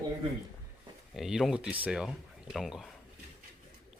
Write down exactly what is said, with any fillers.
엉덩이. 네, 이런 것도 있어요. 이런 거.